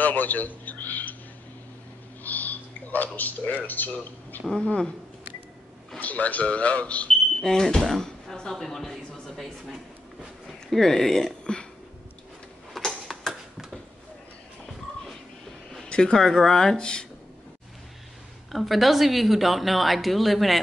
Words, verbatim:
How about you? A lot of stairs too. Mm-hmm. It's a nice ass house. Ain't it though? I was hoping one of these was a basement. You're an idiot. Two car garage. Um, for those of you who don't know, I do live in Atlanta.